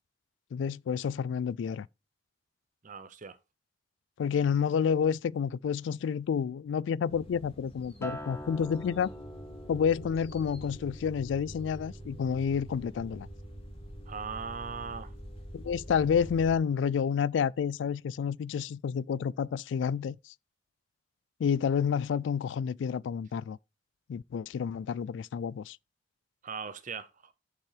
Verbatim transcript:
Entonces, por eso farmeando piedra. Ah, hostia. Porque en el modo Lego este, como que puedes construir tú, no pieza por pieza, pero como por conjuntos de pieza, o puedes poner como construcciones ya diseñadas y como ir completándolas. Ah. Entonces, tal vez me dan rollo un A T A T, ¿sabes? Que son los bichos estos de cuatro patas gigantes. Y tal vez me hace falta un cojón de piedra para montarlo. Y pues quiero montarlo porque están guapos. Ah, hostia.